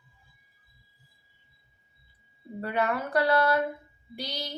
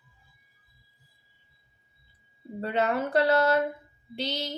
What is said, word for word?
Brown color D.